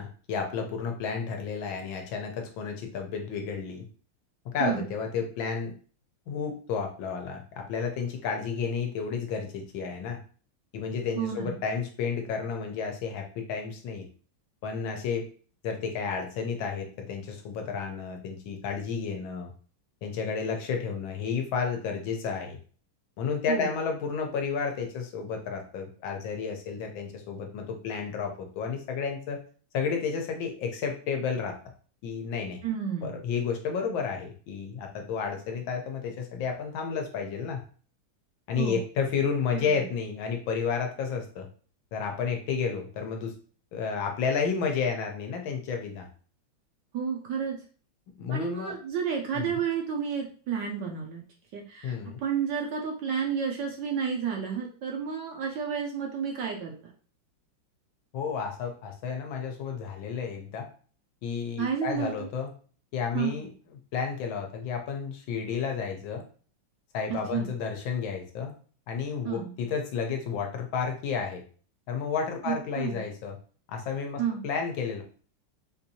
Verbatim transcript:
की आपला पूर्ण प्लॅन ठरलेला आहे आणि अचानकच कोणाची तब्येत बिघडली. मग काय होतं हं. तेव्हा ते प्लॅन हुकतो आपलावाला. आपल्याला त्यांची काळजी घेणे ही तेवढीच गरजेची आहे ना, की म्हणजे हो ना. त्यांच्यासोबत टाईम स्पेंड करणं म्हणजे असे हॅपी टाईम्स नाही. पण असे जर ते काही अडचणीत आहेत, तर त्यांच्यासोबत राहणं, त्यांची काळजी घेणं, त्यांच्याकडे लक्ष ठेवणं हेही फार गरजेचं आहे. म्हणून त्या हो. टायमाला पूर्ण परिवार त्याच्यासोबत राहतं. आजारी असेल तर त्यांच्यासोबत मग तो प्लॅन ड्रॉप होतो आणि सगळ्यांचं सगळे त्याच्यासाठी एक्सेप्टेबल राहतात, की नाही, नाही. हं. बरं ही गोष्ट बरोबर आहे, की आता तो अडचणीत आहे, तर मग त्याच्यासाठी आपण थांबलंच पाहिजेल ना. आणि हो. एकटं फिरून मजा बरोबर. येत नाही आणि परिवारात कसं असतं, जर आपण एकटे गेलो, तर मग दुस अ, आपल्यालाही मजा येणार नाही ना त्यांच्या बिना. हो, खरंच. आणि म्हणून मग मग जर एखाद्या हं, वेळी तुम्ही एक प्लॅन बनवला, ठीक आहे. हं. पण जर का तो प्लॅन यशस्वी नाही झाला, तर मग अशा वेळेस मग तुम्ही काय करता? हो, असं असं आहे ना माझ्यासोबत झालेलं आहे एकदा, की काय काय झालं झालं होतं? होतं, की हां. आम्ही प्लॅन केला होता, की आपण शिर्डीला जायचं, अच्छा. साईबाबांचं दर्शन घ्यायचं आणि व हां. तिथंच लगेच वॉटर पार्कही आहे. तर मग वॉटर पार्कलाही अच्छा. जायचं, असा मी मस्त हां. प्लॅन केलेला.